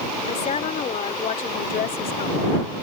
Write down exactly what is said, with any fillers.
We sat on a log watching the dresses come.